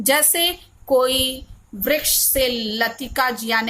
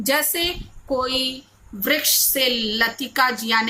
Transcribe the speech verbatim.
जैसे कोई वृक्ष से लतिका यानी